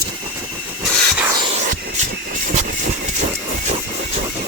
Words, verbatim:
(no speech)